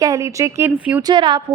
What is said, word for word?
कह लीजिए कि इन फ्यूचर आप